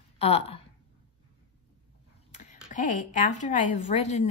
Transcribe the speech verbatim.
uh. Okay, after I have written